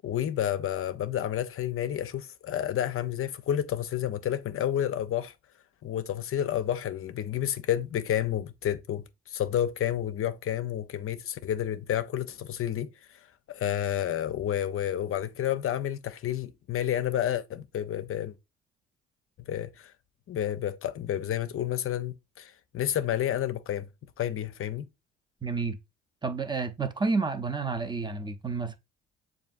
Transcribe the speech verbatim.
وببدا عمليات تحليل مالي، اشوف ادائها عامل ازاي في كل التفاصيل زي ما قلت لك، من اول الارباح وتفاصيل الارباح، اللي بتجيب السجاد بكام وبت- وبتصدره بكام وبتبيعه بكام وكميه السجاد اللي بتباع، كل التفاصيل دي. آه و- و- وبعد كده ببدا اعمل تحليل مالي انا بقى، ب ب ب ب ب ب ب زي ما تقول مثلا نسب ماليه انا اللي بقيمها بقيم بيها، فاهمني؟ جميل. طب آه، بتقيم ع- بناء على ايه يعني؟ بيكون مثلا